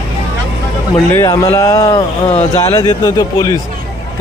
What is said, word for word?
मंडळी आम्हाला जायला देत नव्हते पोलीस.